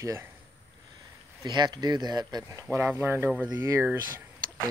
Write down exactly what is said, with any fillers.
you if you have to do that. But what I've learned over the years